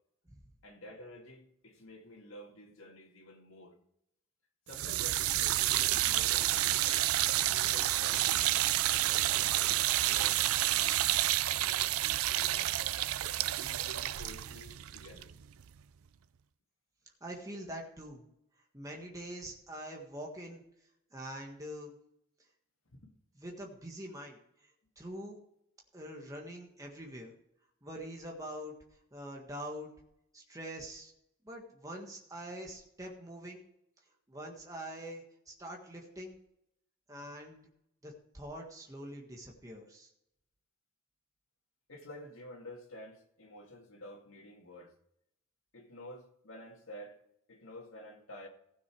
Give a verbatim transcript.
And that energy, it's make me love these journeys even more. Sometimes I feel the journey is more than just riding, like my heart is there, peacefully coexist together. I feel that too. Many days I walk in and uh, with a busy mind through uh, running everywhere, worries about uh, doubt, stress. But once I step moving, once I start lifting, and the thought slowly disappears. It's like the gym understands emotions without needing words. It knows when I'm sad, it knows when I'm tired,